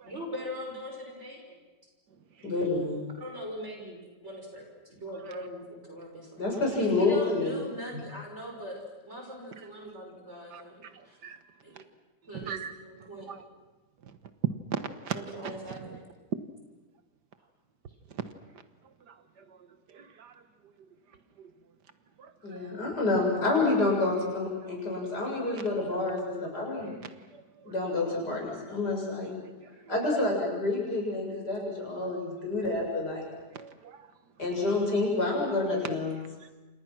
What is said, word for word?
You better off doing shit than dating. Literally. I don't know what made you want to start to do it early in Columbus. That's because he moved. He don't do nothing. I know, but motherfuckers in Columbus don't even go out. But this is the point. Yeah, I don't know. I really don't go to Columbus, in Columbus. I only really go to bars and stuff. I really don't go to parties unless like I go to like a Greek picnic because that bitch always do that. But like in Juneteenth, well, I don't go to nothing else.